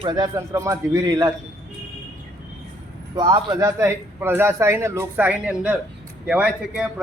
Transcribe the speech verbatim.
પ્રજાતંત્રમાં જીવી રહેલા છે. તો આ પ્રજાશાહી પ્રજાશાહી અને લોકશાહીની અંદર કહેવાય છે કે